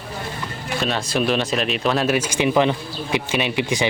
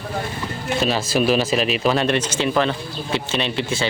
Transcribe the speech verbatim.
Ito na, sundo na sila dito. one sixteen po, ano? fifty-nine fifty-seven.